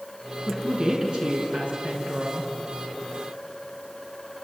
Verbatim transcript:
Would you date Chief as Pandora?